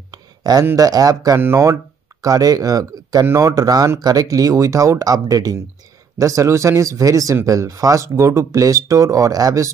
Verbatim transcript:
and the app cannot correct, uh, cannot run correctly without updating. The solution is very simple. First, go to Play Store or App Store.